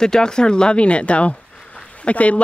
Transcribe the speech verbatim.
The dogs are loving it though. Like they love